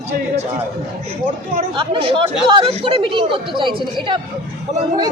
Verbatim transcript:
আপনি শর্ত আরোপ করে মিটিং করতে চাইছেন, এটা